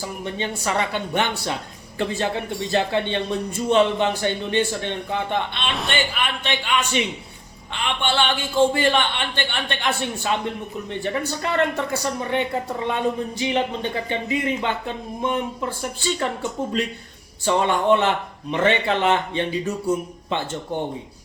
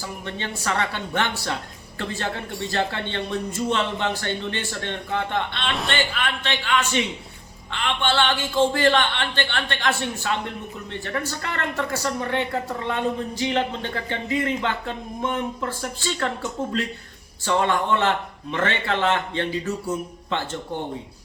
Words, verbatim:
menyengsarakan bangsa, kebijakan-kebijakan yang menjual bangsa Indonesia dengan kata antek-antek asing. Apalagi kau bela antek-antek asing sambil mukul meja. Dan sekarang terkesan mereka terlalu menjilat, mendekatkan diri, bahkan mempersepsikan ke publik seolah-olah mereka lah yang didukung Pak Jokowi.